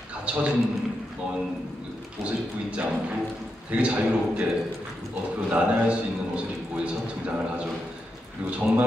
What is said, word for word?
갖춰진 옷을 입고 있지 않고 되게 자유롭게 어, 그 난해할 수 있는 옷을 입고 첫 등장을 하죠. 그리고 정말